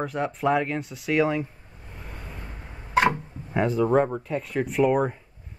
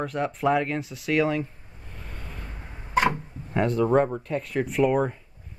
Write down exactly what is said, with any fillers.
Up flat against the ceiling. Has the rubber textured floor.